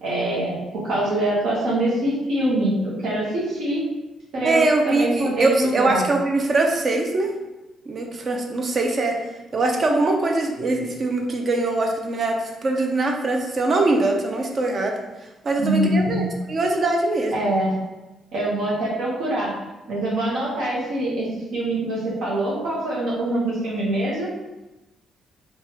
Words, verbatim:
é, por causa da atuação desse filme. Eu quero assistir para eu É, eu vi também que. Eu, poder eu acho que é julgar. um filme francês, né? Meio que francês. Não sei se é. Eu acho que é alguma coisa esse filme que ganhou o Oscar do melhor produzido na França, se eu não me engano, se eu não estou errado. Mas eu também queria ver, de Uhum. curiosidade mesmo. É, eu vou até procurar. Mas eu vou anotar esse, esse filme que você falou. Qual foi o no- o nome do filme mesmo?